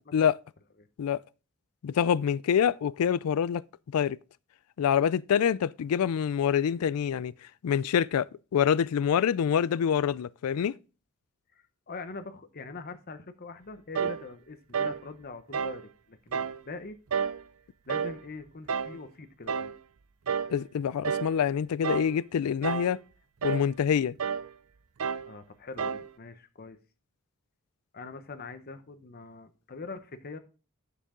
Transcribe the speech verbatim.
لا لا، بتاخد من كيا وكيا بتورد لك دايركت. العربيات التانية انت بتجيبها من موردين تانيين، يعني من شركة وردت لمورد، ومورد ده بيورد لك، فاهمني؟ اه يعني انا باخد، يعني انا هرسل على شركه واحده هي دي اللي هتبقى باسمي، دي اللي هترد لي على طول دايركت، لكن الباقي لازم ايه يكون في وسيط كده. اس- ابقى اسم الله، يعني انت كده ايه جبت ال- الناهية والمنتهية. اه طب حلو دي، ماشي كويس. انا مثلا عايز اخد ما... طب ايه رايك في كيا؟